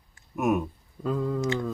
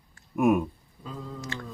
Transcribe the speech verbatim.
อืมอืม